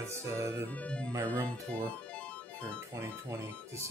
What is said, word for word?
That's uh, my room tour for twenty twenty.